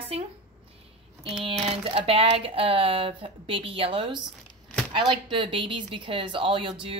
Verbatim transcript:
and a bag of baby yellows. I like the babies because all you'll do